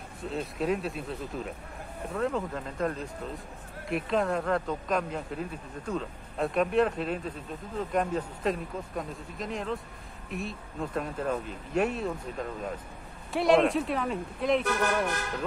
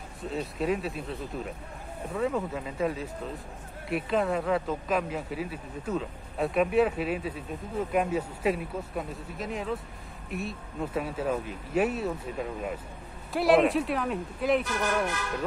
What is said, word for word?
gerentes de infraestructura. El problema fundamental de esto es que cada rato cambian gerentes de infraestructura. Al cambiar gerentes de infraestructura, cambian sus técnicos, cambian sus ingenieros y no están enterados bien. Y ahí es donde se carga esto. ¿Qué le ha dicho últimamente? ¿Qué le ha dicho el gobernador?